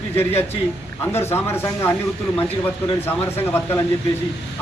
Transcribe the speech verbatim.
జరిగి వచ్చి అందరూ సామరస్యంగా అన్ని వృత్తులు మంచిగా బతకాలని సామరస్యంగా బతకాలని చెప్పేసి